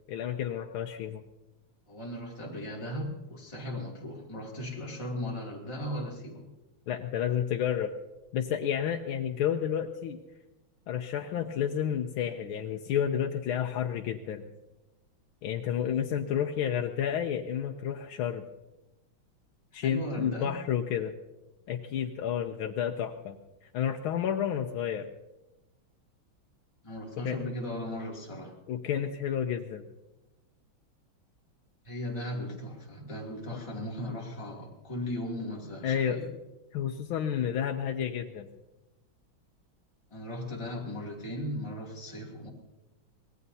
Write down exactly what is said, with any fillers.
ايه الاماكن اللي ما رحتهاش فيهم؟ هو انا رحت قبل كده دهب والساحل ومطروح، ما رحتش لا شرم ولا غردقه ولا سيوه. لا انت لازم تجرب. بس يعني يعني الجو دلوقتي ارشح لك لازم ساحل. يعني سيوه دلوقتي تلاقيها حر جدا. يعني انت ممكن مثلا تروح يا غردقه يا اما تروح شرم عشان حلوه غردقه. البحر وكده. اكيد اه الغردقه تحفه. انا رحتها مره وانا صغير. انا ما رحتهاش قبل وكان... كده ولا مره الصراحه. وكانت حلوه جدا. هي دهب اللي تحفه، دهب اللي تحفه، انا ممكن اروحها كل يوم وما ازهقش حقيقي. ايوه، خصوصا ان دهب هاديه جدا. انا رحت دهب مرتين، مره في الصيف